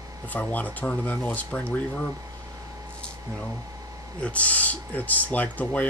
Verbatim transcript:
if I want to turn it into a spring reverb. You know, it's it's like the way